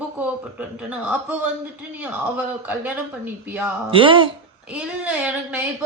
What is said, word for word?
கோவப்பட்டு வந்துட்டேன். அப்ப வந்துட்டு நீ அவ கல்யாணம் பண்ணிப்பியா? இல்ல எனக்கு நான் இப்ப